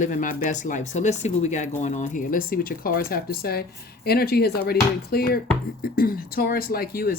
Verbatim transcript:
living my best life. So let's see what we got going on here. Let's see what your cards have to say. Energy has already been cleared. Taurus, like you, is